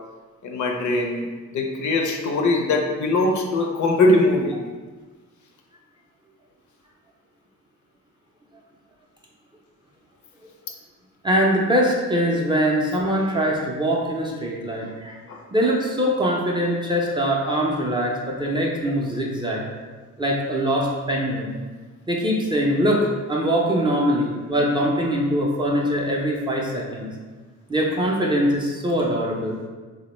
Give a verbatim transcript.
in my dream. They create stories that belongs to a comedy movie. And the best is when someone tries to walk in a straight line. They look so confident, chest out, arms relaxed, but their legs move zigzag, like a lost penguin. They keep saying, "Look, I'm walking normally," while bumping into a furniture every five seconds. Their confidence is so adorable.